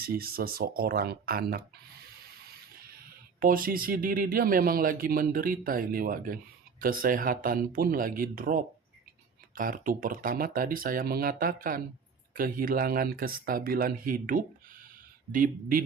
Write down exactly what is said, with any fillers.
seseorang anak. Posisi diri dia memang lagi menderita ini, Wak geng. Kesehatan pun lagi drop. Kartu pertama tadi saya mengatakan kehilangan kestabilan hidup di, di